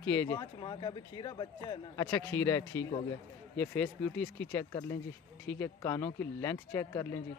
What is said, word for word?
की एज है? पाँच माह का अभी खीरा बच्चा है ना। अच्छा खीरा है, ठीक हो गया। ये फेस ब्यूटी इसकी चेक कर लें जी, ठीक है। कानों की लेंथ चेक कर लें जी,